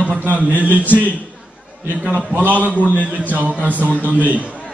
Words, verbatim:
పట్ల నీళ్ళిచ్చి ఇక్కడ పొలాలకు కూడా నీళ్ళిచ్చే అవకాశం ఉంటుంది.